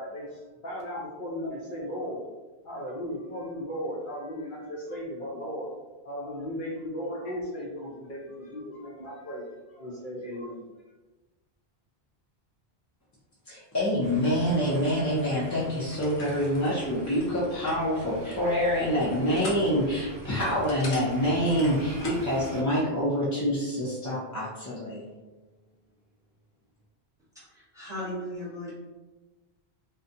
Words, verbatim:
They bow down before you and they say, Lord, hallelujah, call you Lord, hallelujah, not just Savior, but Lord. Hallelujah, we make you Lord and Savior on today. In Jesus' name I pray. We say amen. Amen, amen, amen. Thank you so very much, Rebuka. Powerful prayer in that name. Power in that name. We pass the mic over to Sister Ottilie. Hallelujah, Lord.